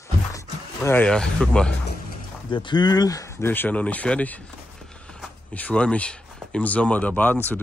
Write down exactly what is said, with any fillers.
Naja, guck mal. Der Pool, der ist ja noch nicht fertig. Ich freue mich, im Sommer da baden zu dürfen.